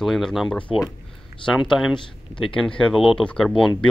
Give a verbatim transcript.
cylinder number four. Sometimes they can have a lot of carbon build